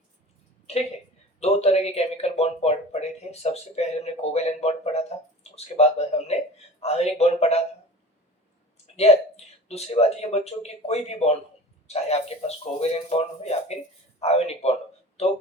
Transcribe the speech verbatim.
ठीक है, दो तरह के केमिकल बॉन्ड पढ़े थे। सबसे पहले हमने कोवेलेंट बॉन्ड पढ़ा था, उसके बाद हमने आयनिक बॉन्ड पढ़ा था। क्लियर? दूसरी बात ये बच्चों की कोई भी बॉन्ड हो, चाहे आपके पास कोवेलेंट बॉन्ड हो या फिर आयनिक बॉन्ड हो, तो